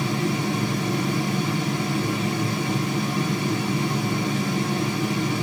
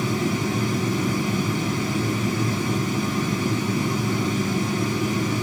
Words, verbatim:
(no speech)